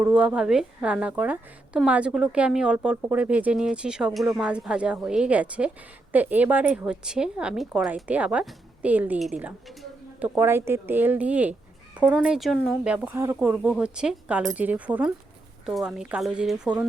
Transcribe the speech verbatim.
ঘরোয়াভাবে রান্না করা। তো মাছগুলোকে আমি অল্প অল্প করে ভেজে নিয়েছি, সবগুলো মাছ ভাজা হয়ে গেছে। তো এবারে হচ্ছে আমি কড়াইতে আবার তেল দিয়ে দিলাম। তো কড়াইতে তেল দিয়ে ফোড়নের জন্য ব্যবহার করব হচ্ছে কালো জিরে ফোড়ন। তো আমি কালো জিরে ফোড়ন